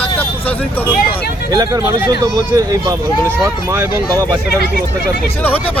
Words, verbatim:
একটা প্রশাসনিক তদন্ত। এলাকার মানুষজন তো বলছে এই সৎ মা এবং বাবা বাচ্চাটার উপর অত্যাচার করছে। সেটা হতে পারে।